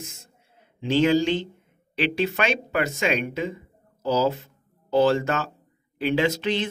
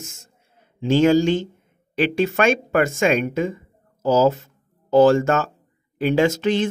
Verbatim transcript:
Nearly eighty-five percent of all the industries